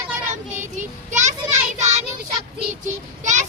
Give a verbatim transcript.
परंपरेची, त्याच नाही जाणीव शक्तीची, त्याच